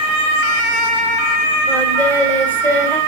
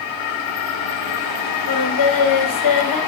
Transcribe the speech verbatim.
Quando